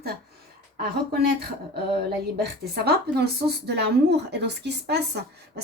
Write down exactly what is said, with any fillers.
à reconnaître euh, la liberté. Ça va un peu dans le sens de l'amour et dans ce qui se passe. Parce